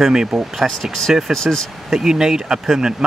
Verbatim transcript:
permeable plastic surfaces that you need a permanent